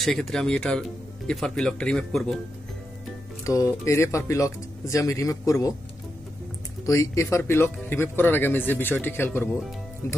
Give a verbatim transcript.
সেক্ষেত্রে আমি এটার এফআরপি লকটা রিমুভ করব। তো এর এফআরপি লক যে আমি রিমুভ করব, তো এই এফআরপি লক রিমুভ করার আগে আমি যে বিষয়টি খেয়াল করব,